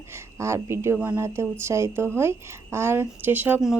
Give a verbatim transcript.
আর video বানাতে উৎসাহিত হই। আর যেসব